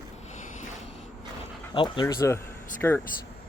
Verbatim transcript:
Oh, there's the skirts.